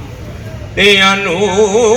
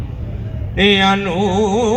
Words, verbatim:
అను